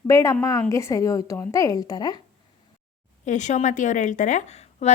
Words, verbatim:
ಬೇಡಮ್ಮ ಹಂಗೆ ಸರಿ ಹೋಯ್ತು ಅಂತ ಹೇಳ್ತಾರೆ. ಯಶೋಮತಿ ಅವ್ರು ಹೇಳ್ತಾರೆ,